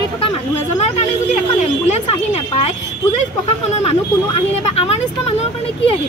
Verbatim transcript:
থকা মানুহ এজনৰ কাৰণে যদি এখন এম্বুলেন্স আহি নাপায় পুলিচ প্ৰশাসনৰ মানুহ কোনো আহি নাপায় আমাৰ নিচিনা মানুহৰ কাৰণে কি আহি